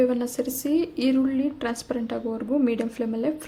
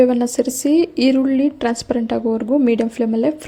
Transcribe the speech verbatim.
ಬೇವನ್ನು ಸೇರಿಸಿ ಈರುಳ್ಳಿ ಟ್ರಾನ್ಸ್ಪರೆಂಟ್ ಆಗೋವರೆಗೂ ಮೀಡಿಯಂ ಫ್ಲೇಮಲ್ಲೇ